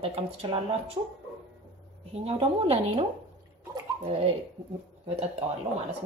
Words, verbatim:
ተጠቀም ትችላላችሁ ይሄኛው ደግሞ ለኔ ነው እጠጣዋለሁ ማለት ነው